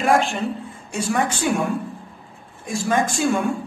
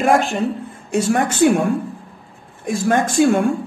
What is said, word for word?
interaction is maximum is maximum